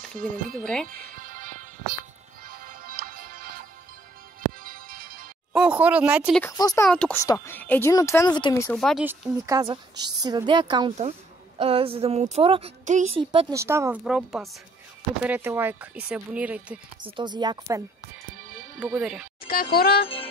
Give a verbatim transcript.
винаги. Добре. О, хора, знаете ли какво стана току-що? Един от феновете ми се обади и ми каза, че ще си даде акаунта, а, за да му отворя тридесет и пет неща в Brawl Pass. Ударете лайк и се абонирайте за този як фен. Благодаря. Така, хора,